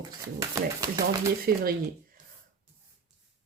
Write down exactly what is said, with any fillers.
s'il vous plaît, janvier, février.